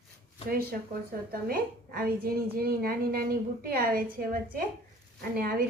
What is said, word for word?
જોઈ શકો છો તમે આવી ઝીણી ઝીણી નાની નાની બુટ્ટી આવે છે વચ્ચે અને આવી